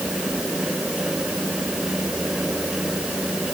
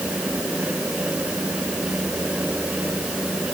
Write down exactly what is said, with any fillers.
(no speech)